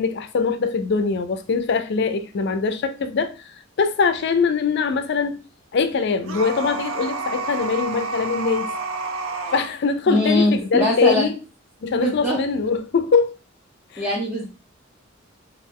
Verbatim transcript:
انك احسن واحده في الدنيا واثقين في اخلاقك، احنا ما عندناش شك في ده، بس عشان ما نمنع مثلا اي كلام. هو طبعا تيجي تقول لك ساعتها انا مالي ومال كلام الناس، فهندخل تاني في امم جدال مثلا تاني مش هنخلص بالظبط منه. يعني